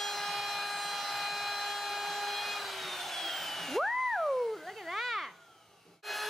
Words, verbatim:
Woo! Look at that!